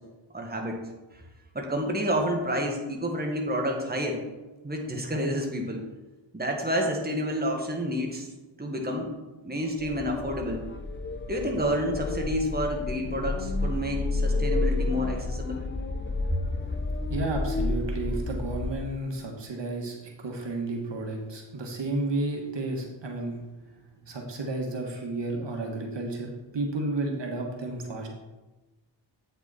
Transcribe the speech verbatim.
or habits. But companies often price eco-friendly products higher, which discourages people. That's why sustainable option needs to become mainstream and affordable. Do you think government subsidies for green products could make sustainability more accessible? Yeah, absolutely. If the government subsidize eco-friendly products the same way they, s- I mean, subsidize the fuel or agriculture, people will adopt them fast.